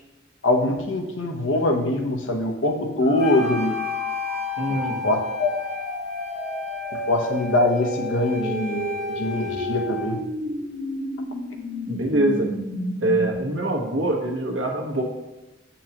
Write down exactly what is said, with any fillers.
algum que, que envolva mesmo, sabe, o corpo todo, hum. que, possa, que possa me dar esse ganho de, de energia também. Beleza. É, o meu avô, ele jogava bom.